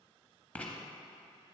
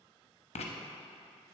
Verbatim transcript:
(no speech)